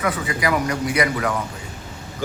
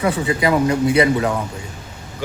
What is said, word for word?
શું છે કેમ અમને મીડિયાને બોલાવવામાં પડે?